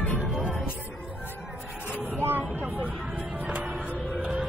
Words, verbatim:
Yeah,